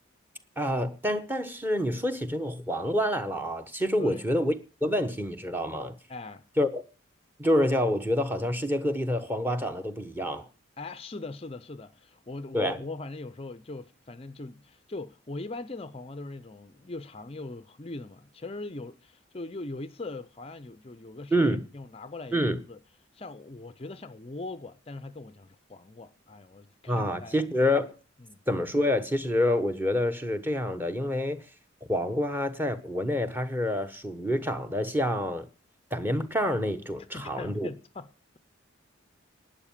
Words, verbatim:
啊，但但是你说起这个黄瓜来了啊，其实我觉嗯得我有个问题，你知道吗？哎就是就是叫我觉得好像世界各地的黄瓜长得都不一样。哎，是的，是的，是的，我我对，我反正有时候就反正就就我一般见到黄瓜都是那种又长又绿的嘛。其实有就又有一次好像有就有个视频，嗯因为我拿过来一个就嗯是像我觉得像倭瓜，但是他跟我讲是黄瓜，哎我看起啊，其来实嗯怎么说呀？其实我觉得是这样的，因为黄瓜在国内它是属于长得像擀面杖儿那种长擀面度。杖